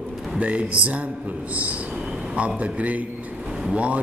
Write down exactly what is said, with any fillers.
The examples of the great warriors